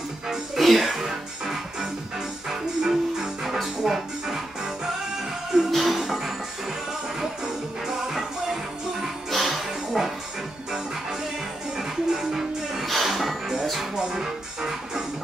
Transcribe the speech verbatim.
Yeah. Let's go on. Come on. Yes, come on.